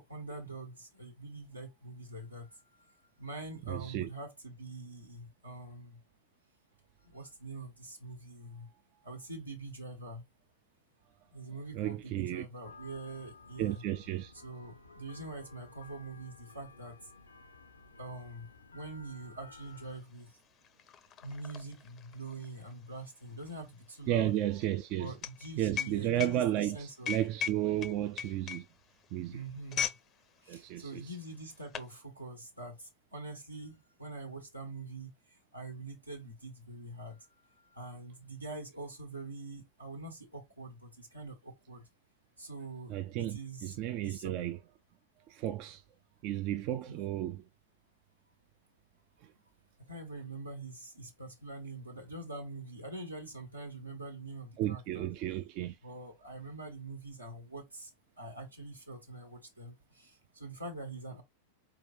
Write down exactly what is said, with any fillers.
underdogs. I really like movies like that. Mine I um would see. have to be um what's the name of this movie? I would say Baby Driver. There's a movie called Baby Okay. Driver where Yes, yeah. yes, yes. So the reason why it's my comfort movie is the fact that um when you actually drive with music blowing and blasting, it doesn't have to be too Yes, loud, yes, yes, yes. but it gives Yes, the the it driver gives this likes sense of likes so much music. Music. hmm Yes, yes, so it yes. gives you this type of focus that honestly, when I watched that movie, I related with it very hard. And the guy is also very, I would not say awkward, but it's kind of awkward. So I it think his is name is sub like Fox. Is the Fox or I can't even remember his his particular name, but that, just that movie. I don't usually sometimes remember the name of the okay, characters, okay, okay. but I remember the movies and what I actually felt when I watched them. So the fact that he's an